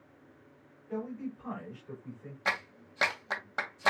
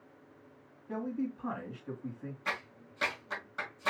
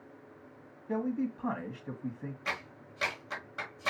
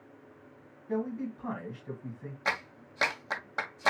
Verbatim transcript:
Shall we be punished if we think